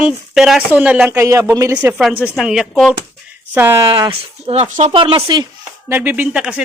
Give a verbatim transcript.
peraso na lang, kaya bumili si Francis ng Yakult sa, sa pharmacy. Nagbibinta kasi